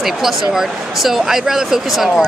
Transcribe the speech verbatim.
They plus so hard, so I'd rather focus on cardio.